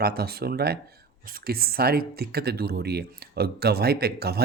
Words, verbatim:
प्रातः सुन रहा है, उसकी सारी दिक्कतें दूर हो रही है और गवाही पे गवाही